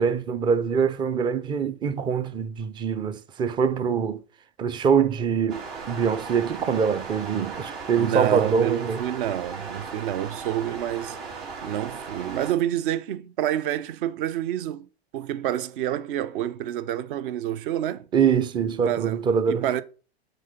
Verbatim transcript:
evento no Brasil, aí foi um grande encontro de divas. Você foi pro, pro show de Beyoncé aqui quando ela teve, acho que teve em Não, Salvador, eu não né? fui não, não fui não. Eu soube, mas não fui. Mas eu ouvi dizer que para a Ivete foi prejuízo, porque parece que ela que, ou a empresa dela que organizou o show, né? Isso, isso, a Trazendo. produtora E dela. parece